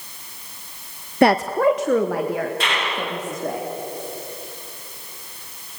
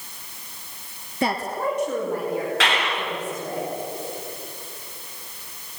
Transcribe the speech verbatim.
That's quite true, my dear, said Missus Ray.